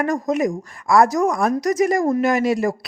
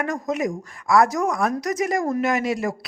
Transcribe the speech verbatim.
হলেও আজও আন্তঃজেলা উন্নয়নের লক্ষ্যে